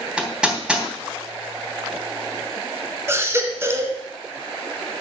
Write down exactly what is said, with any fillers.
(no speech)